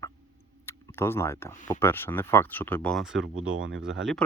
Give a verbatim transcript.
то знайте, по-перше, не факт, що той балансир вбудований взагалі